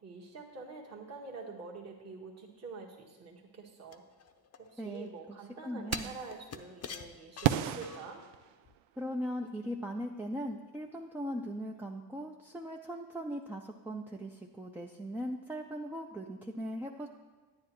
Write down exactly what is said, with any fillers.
이 시작 전에 잠깐이라도 머리를 비우고 집중할 수 있으면 좋겠어. 혹시 네, 뭐 간단하게 따라할 수 있는 예시가 있을까? 그러면 일이 많을 때는 일 분 동안 눈을 감고 숨을 천천히 다섯 번 들이쉬고 내쉬는 짧은 호흡 루틴을 해보,